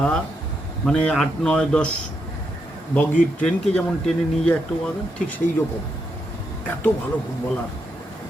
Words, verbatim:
মানে আট নয় দশ বগির ট্রেনকে যেমন টেনে নিয়ে যায় একটা ঠিক সেই রকম, এত ভালো ফুটবলার।